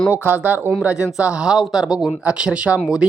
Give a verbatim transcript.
खासदार ओमराजेंचा हा अवतार बघून अक्षरशः मोदी